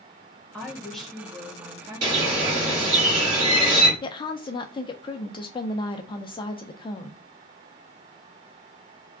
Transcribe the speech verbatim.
I wish you were my practical guide. Yet Hans did not think it prudent to spend the night upon the sides of the cone.